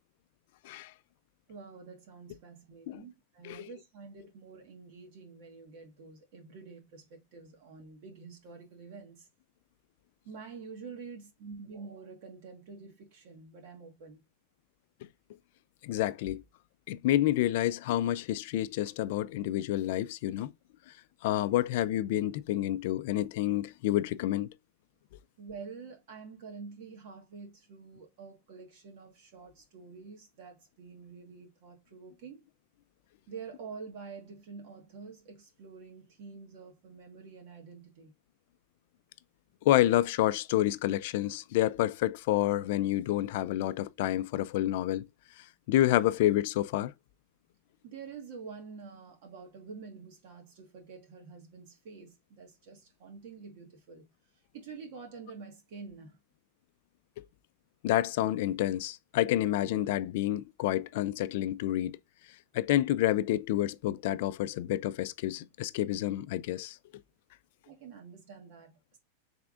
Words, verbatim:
Wow, that sounds fascinating. I always find it more engaging when you get those everyday perspectives on big historical events. My usual reads seem to be more a contemporary fiction, but I'm open. Exactly. It made me realize how much history is just about individual lives, you know. Uh, what have you been dipping into? Anything you would recommend? Well, I'm currently halfway through a collection of short stories that's been really thought provoking. They are all by different authors exploring themes of memory and identity. Oh, I love short stories collections. They are perfect for when you don't have a lot of time for a full novel. Do you have a favorite so far? There is one uh, about a woman who starts to forget her husband's face that's just hauntingly beautiful. It really got under my skin. That sound intense. I can imagine that being quite unsettling to read. I tend to gravitate towards book that offers a bit of escapes- escapism, I guess. I can understand that.